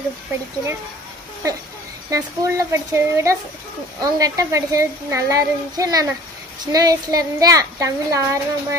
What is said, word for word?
படிக்கிறேன். நான் ஸ்கூலில் படித்ததை விட உங்கள்கிட்ட படித்தது நல்லா இருந்துச்சு. நான் சின்ன வயசுலேருந்தே தமிழ் ஆர்வமாக